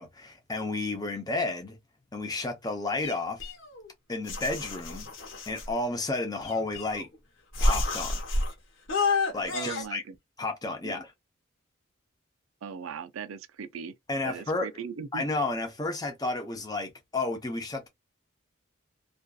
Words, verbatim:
and we were in bed, and we shut the light off in the bedroom, and all of a sudden the hallway light popped on. Like, oh, just like popped on, yeah. Oh, wow, that is creepy. And that at first, creepy. I know, and at first I thought it was like, oh, did we shut the